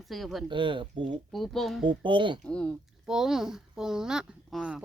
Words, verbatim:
ซื้อเพิ่นเออปูปูปงปูปงอืมปงปงเนาะอ่า